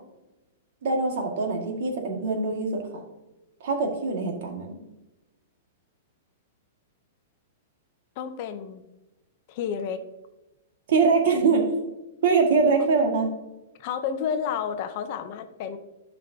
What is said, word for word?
ไดโนเสาร์ตัวไหนที่พี่จะเป็นเพื่อนด้วยที่สุดคะถ้าเกิดพี่อยู่ในเหตุการณ์นั้นต้องเป็นทีเร็กทีเร็กคุยกับทีเร็กเลยเหรอคะเขาเป็นเพื่อนเราแต่เขาสามารถเป็น